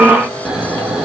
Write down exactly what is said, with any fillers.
(no speech)